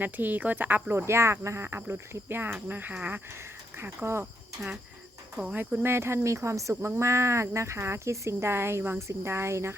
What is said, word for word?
นาทีก็จะอัปโหลดยากนะคะอัปโหลดคลิปยากนะคะค่ะก็นะขอให้คุณแม่ท่านมีความสุขมากๆนะคะคิดสิ่งใดหวังสิ่งใดนะคะ